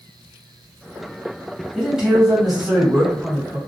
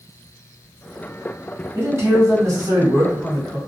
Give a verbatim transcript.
It entails not necessarily work upon the